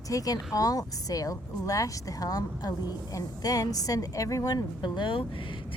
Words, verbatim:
Take in all sail, lash the helm a lee, and then send everyone below